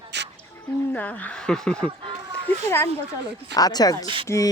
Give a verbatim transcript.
না আচ্ছা কি